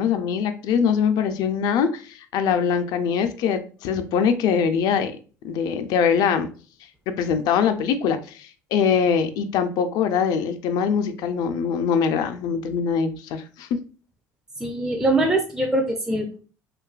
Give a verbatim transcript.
A mí la actriz no se me pareció en nada a la Blancanieves que se supone que debería de, de, de haberla representado en la película. Eh, y tampoco, ¿verdad? El, el tema del musical no, no, no me agrada, no me termina de gustar. Sí, lo malo es que yo creo que sí.